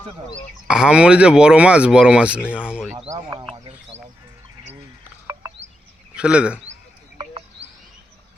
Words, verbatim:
আহামরি যে বড় মাছ বড় মাছ নেই আহামরি ফেলে দেন।